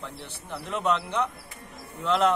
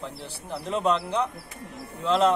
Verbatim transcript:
పనిచేస్తుంది. అందులో భాగంగా ఇవాళ